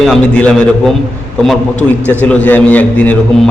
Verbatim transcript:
আমি দিলাম এরকম। তোমার প্রচুর ইচ্ছা ছিল যে আমি একদিন এরকম